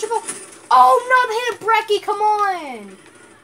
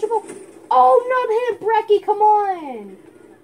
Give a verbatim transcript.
Oh no, they hit a brekkie, come on!